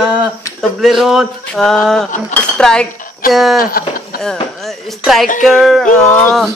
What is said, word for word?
Uh, Toblerone, uh, strike, uh, uh, striker, uh,